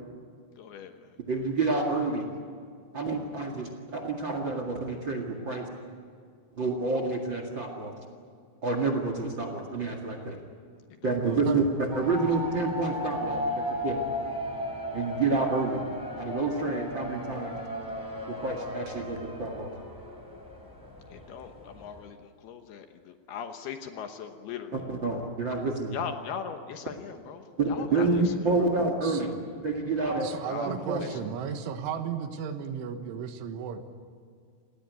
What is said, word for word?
Go ahead, man. If you get out early, how many times how many times out of us when they trade the price go all the way to that stop loss, or never go to the stop loss? Let me ask you like that. That original, that original ten point stop loss that you get, and you get out early. Out of those trades, how many times the price actually goes to the stop loss? It don't. I'm already gonna close that. Either I'll say to myself, literally. No, no, you're not listening. Y'all, y'all don't. Yes, I am, bro. Y'all not listening. Hold out early. They can get out. So I got a question, right? So how do you determine your, your risk to reward?